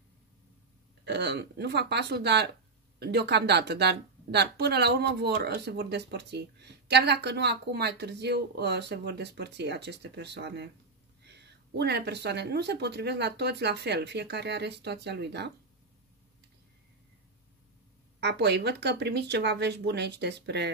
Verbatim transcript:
nu fac pasul, dar deocamdată, dar, dar până la urmă vor, se vor despărți. Chiar dacă nu acum, mai târziu, se vor despărți aceste persoane. Unele persoane nu se potrivesc la toți la fel, fiecare are situația lui, da? Apoi, văd că primiți ceva vești bune aici despre